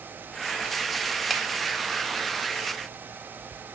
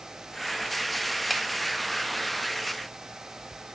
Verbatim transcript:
(no speech)